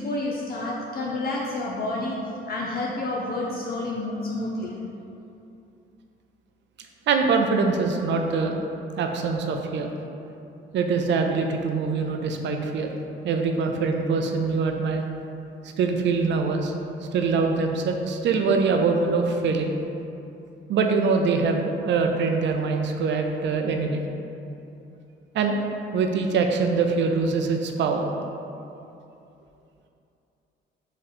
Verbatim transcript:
before you start can relax your body and help your words slowly move smoothly. And confidence is not the absence of fear. It is the ability to move, you know, despite fear. Every confident person you admire still feel nervous, still doubt themselves, still worry about, you know, failing. But you know they have uh, trained their minds to act uh, anyway. And with each action, the fear loses its power.